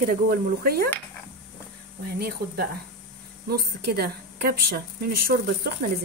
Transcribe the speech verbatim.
كده جوه الملوخيه. وهناخد بقى نص كده كبشه من الشوربه السخنه اللي